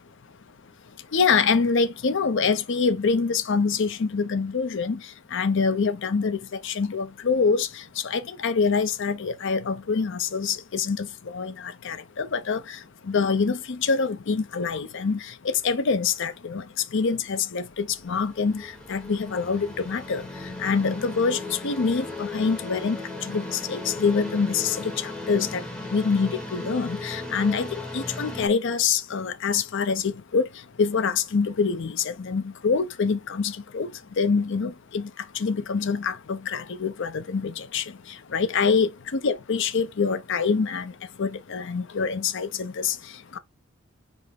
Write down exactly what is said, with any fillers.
Yeah, and like you know, as we bring this conversation to the conclusion, and uh, we have done the reflection to a close, so I think I realized that uh, I, outgrowing ourselves isn't a flaw in our character, but a the you know feature of being alive, and it's evidence that you know experience has left its mark and that we have allowed it to matter. And the versions we leave behind weren't actually mistakes; they were the necessary chapters that we needed to learn. And I think each one carried us uh, as far as it could before asking to be released. And then growth, when it comes to growth, then you know it actually becomes an act of gratitude rather than rejection, right? I truly appreciate your time and effort and your insights in this